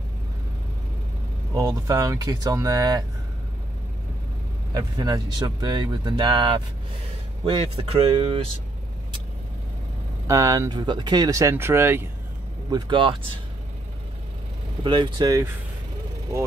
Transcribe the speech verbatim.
All the phone kit on there, everything as it should be, with the nav, with the cruise, and we've got the keyless entry, we've got the Bluetooth